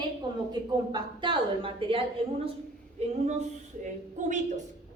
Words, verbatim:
como que compactado el material en unos, en unos eh, cubitos.